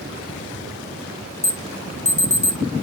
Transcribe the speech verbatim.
(no speech)